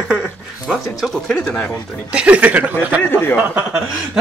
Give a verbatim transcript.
マキちゃんちょっと照れてない？本当に照れてるの？照れてるよ